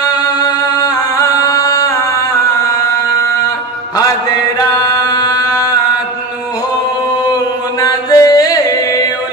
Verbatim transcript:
Hazra